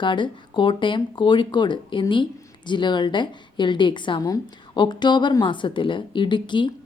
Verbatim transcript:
പാലക്കാട്, കോട്ടയം, കോഴിക്കോട് എന്നീ ജില്ലകളുടെ L D എക്സാമും ഒക്ടോബർ മാസത്തിൽ ഇടുക്കി,